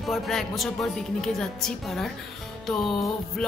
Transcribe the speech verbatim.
পর প্রায় এক বছর পর পিকনিকে যাচ্ছি পাড়ার। তো